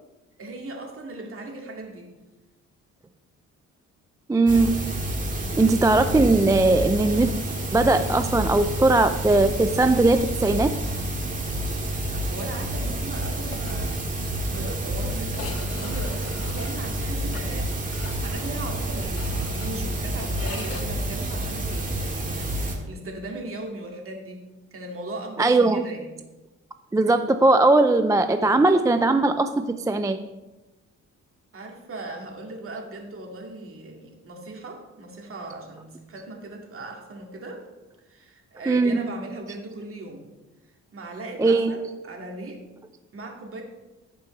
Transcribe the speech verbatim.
هي اصلا اللي بتعالج الحاجات دي. امم انتي تعرفي ان ان النت بدأ اصلا او اخترع في في السنة اللي هي في التسعينات. وانا عارفه ان هم اول ما بداوا يطوروا النت في الكمبيوتر كان عشان حاجات ليها علاقه بالجيوش وحاجات عسكريه كده، ما كانش عشان ال- الاستخدام اليومي والحاجات دي، كان الموضوع اكبر من كده ايوه يعني. بالظبط، فهو اول ما اتعمل كان اتعمل اصلا في التسعينات. عارفه هقول لك بقى بجد والله، نصيحه نصيحه عشان صحتنا كده تبقى احسن وكده. آه، دي انا امم بعملها بجد كل يوم. معلقه عسل ايه. على الريق مع كوبايه